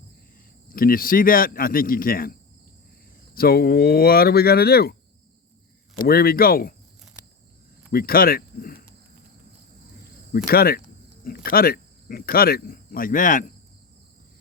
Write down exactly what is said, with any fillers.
Can you see that? I think you can. So what are we going to do? Where do we go? We cut it. We cut it. Cut it. Cut it like that.